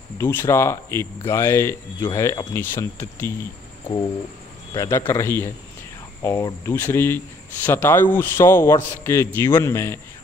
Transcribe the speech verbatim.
दूसरा, एक गाय जो है अपनी संतति को पैदा कर रही है, और दूसरी, सतायु सौ वर्ष के जीवन में